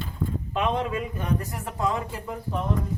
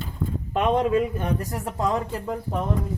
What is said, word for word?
Power will, uh, this is the power cable, power will